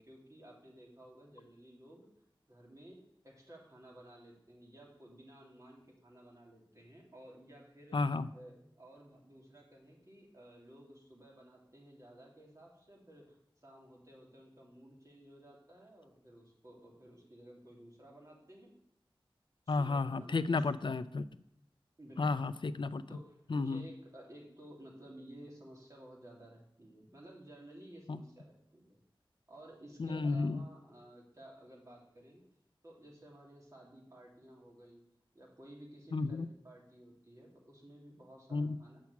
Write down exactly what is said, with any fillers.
क्योंकि आपने देखा होगा जनरली लोग घर में एक्स्ट्रा खाना बना लेते हैं या कोई बिना अनुमान के खाना बना लेते हैं, और या फिर हाँ हाँ। अ, और दूसरा कहें कि अ, लोग सुबह बनाते हैं ज़्यादा के हिसाब से, फिर शाम होते होते उनका मूड चेंज हो जाता है और फिर उसको और फिर उसकी जगह कोई दूसरा बनाते हैं हाँ हाँ सुबह हाँ, खाने के फेंकना लिए। पड़ता है फिर। हाँ बिल्कुल। हाँ, फेंकना पड़ता तो है। हम्म ये हम्म। एक एक तो मतलब ये समस्या बहुत ज़्यादा रहती है, मतलब जनरली ये समस्या रहती है। और इसके हम्म अलावा हम्म। अ, क्या अगर बात करें तो जैसे हमारे यहाँ शादी पार्टियां हो गई या कोई भी किसी भी हम्म तरह हम्म। की पार्टी होती है तो उसमें भी बहुत सारा हम्म। खाना